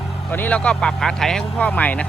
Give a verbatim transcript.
ตอนนี้เราก็ปรับขาไถให้คุณพ่อใหม่นะครับ